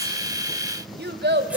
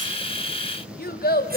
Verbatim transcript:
You go.